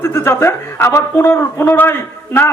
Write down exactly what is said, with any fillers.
যাতে আবার পুনরায় না